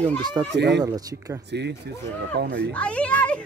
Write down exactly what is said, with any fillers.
¿Dónde está tirada sí, la chica? Sí, sí, se raparon ahí. Ahí, ahí.